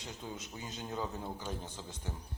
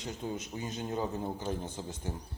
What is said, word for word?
Czy tu już inżynierowie na Ukrainie sobie z tym